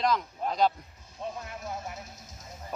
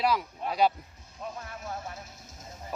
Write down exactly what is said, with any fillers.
น้องนะครับ